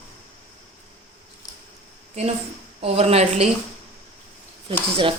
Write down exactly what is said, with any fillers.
ਇਹਨੂੰ ਓਵਰਨਾਈਟਲੀ ਫ੍ਰਿਜ 'ਚ ਰੱਖ